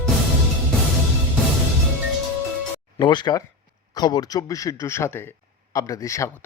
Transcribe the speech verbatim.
নমস্কার, খবর চব্বিশ ইন্টুর সাথে আপনাদের স্বাগত।